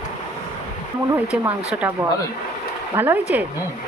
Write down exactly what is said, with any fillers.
কেমন হয়েছে মাংসটা বল? ভালো হয়েছে?